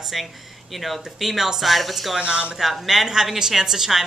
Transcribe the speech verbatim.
you know, the female side of what's going on without men having a chance to chime